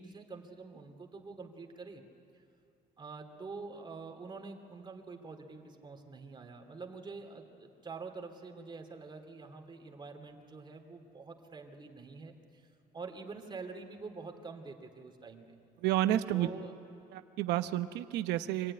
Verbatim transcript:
से कम से कम उनको तो वो कंप्लीट करे। अ, तो अ, उन्होंने उनका भी कोई पॉजिटिव रिस्पॉन्स नहीं आया। मतलब मुझे अ, चारों तरफ से मुझे ऐसा लगा कि यहाँ पे इन्वायरमेंट जो है वो बहुत फ्रेंडली नहीं है और इवन सैलरी भी वो बहुत कम देते थे उस टाइम पे। बी ऑनेस्ट तो मुझे आपकी बात सुन के कि जैसे